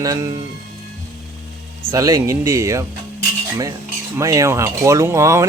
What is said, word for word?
นั้นสะเล่งยินดีครับไม่ไม่เอาหาครัวลุงอ๋อ